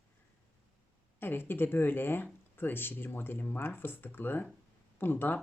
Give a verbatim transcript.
Evet, bir de böyle tığ işi bir modelim var, fıstıklı. Bunu da